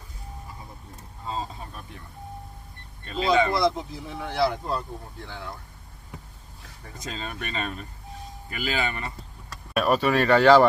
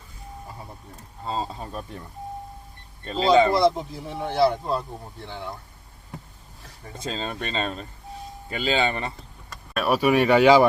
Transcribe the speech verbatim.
အောင်တော့ပြင်ဟောင်းဟောင်းတော့ပြင်မှာကဲလေးလာကိုကတော့ပြင်လို့ရတယ်ကိုကကိုမပြင်နိုင်တော့အချိန်လည်းမပေးနိုင်ဘူးလေကဲလေးလာမနော်အော်တိုနေတာရပါ